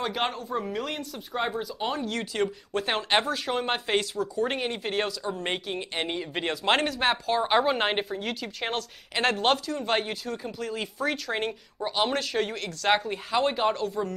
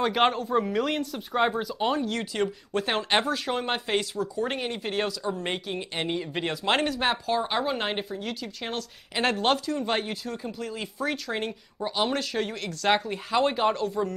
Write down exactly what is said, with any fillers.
I got over a million subscribers on YouTube without ever showing my face, recording any videos, or making any videos. My name is Matt Parr. I run nine different YouTube channels, and I'd love to invite you to a completely free training where I'm going to show you exactly how I got over a